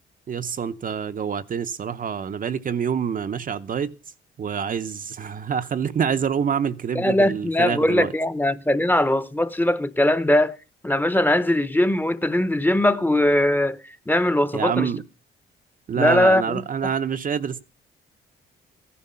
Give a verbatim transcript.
يسا انت جوعتني الصراحة، انا بقالي كام يوم ماشي على الدايت وعايز خلتني عايز اقوم اعمل كريب لا لا لا، بالفراخ بقول لك ايه، دلوقتي. احنا خلينا على الوصفات، سيبك من الكلام ده. انا يا باشا انا هنزل الجيم وانت تنزل جيمك ونعمل يا الوصفات ونشتغل. عم لا لا لا لا انا لا. انا انا مش قادر.